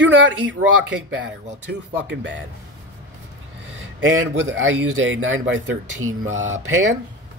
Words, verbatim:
Do not eat raw cake batter. Well, too fucking bad. And with I used a nine by thirteen uh, pan.